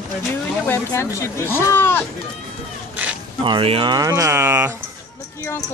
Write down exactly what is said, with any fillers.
You and your webcam should be shot. Ariana. Look at your uncle.